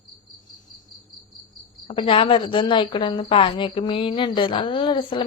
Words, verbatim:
അപ്പം ഞാൻ വെറുതെ ഒന്ന് ആയിക്കൂടെ ഒന്ന് പാഞ്ഞേക്ക്. മീനുണ്ട്, നല്ല രസമുള്ള